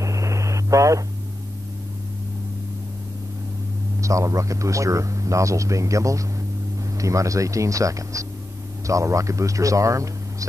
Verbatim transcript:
Five. Solid rocket booster nozzles being gimbaled. T minus eighteen seconds. Solid rocket boosters armed.